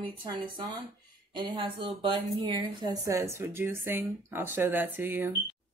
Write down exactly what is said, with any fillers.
We turn this on, and it has a little button here that says for juicing. I'll show that to you.